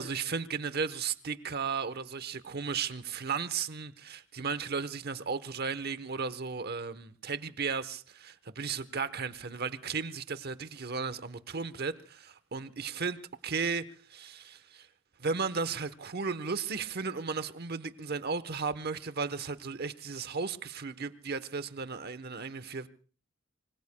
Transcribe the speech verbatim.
Also ich finde generell so Sticker oder solche komischen Pflanzen, die manche Leute sich in das Auto reinlegen oder so ähm, Teddybärs, da bin ich so gar kein Fan, weil die kleben sich das ja richtig so an das Armaturenbrett und ich finde, okay, wenn man das halt cool und lustig findet und man das unbedingt in sein Auto haben möchte, weil das halt so echt dieses Hausgefühl gibt, wie als wäre es in deiner, in deinen eigenen vier